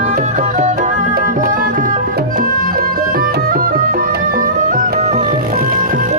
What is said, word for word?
(no speech)